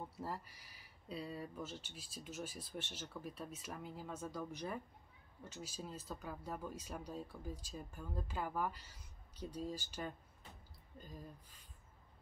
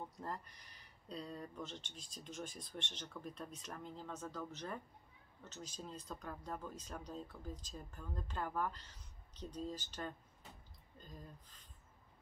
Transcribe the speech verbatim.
bo rzeczywiście dużo się słyszy, że kobieta w islamie nie ma za dobrze. Oczywiście nie jest to prawda, bo islam daje kobiecie pełne prawa. Kiedy jeszcze